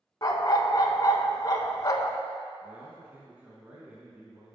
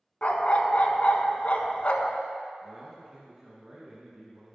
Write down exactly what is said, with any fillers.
Well, I can become great at it. Do you want to